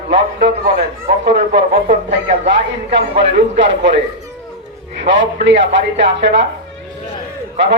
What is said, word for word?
London বলেন, বছরের পর বছর থেকে যা ইনকাম করে রোজগার করে সব নিয়ে বাড়িতে আসে না।